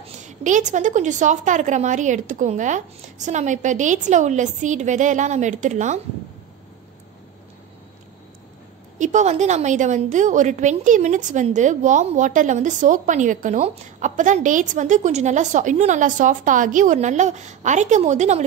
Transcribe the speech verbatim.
Dates வந்து கொஞ்சம் சாஃப்டாக இருக்கிற மாதிரி எடுத்துக்கோங்க. ஸோ நம்ம இப்போ டேட்ஸில் உள்ள சீட் விதையெல்லாம் நம்ம எடுத்துடலாம். இப்போ வந்து நம்ம இதை வந்து ஒரு டுவெண்ட்டி மினிட்ஸ் வந்து வார்ம் வாட்டரில் வந்து சோக் பண்ணி வைக்கணும். அப்போ தான் டேட்ஸ் வந்து கொஞ்சம் நல்லா சா இன்னும் நல்லா சாஃப்ட் ஆகி ஒரு நல்லா அரைக்கும் போது நம்மளுக்கு